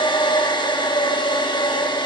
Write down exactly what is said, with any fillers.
(no speech)